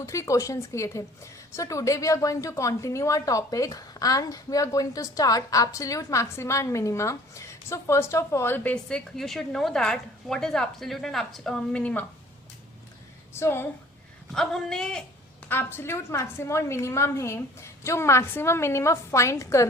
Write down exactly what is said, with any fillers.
three questions किए थे. So today we are going to continue our topic and we are going to start absolute maxima and minima. So first of all, basic, you should know that what is absolute and uh, minima. So अब हमने absolute maxima और minimum है जो maximum minimum find कर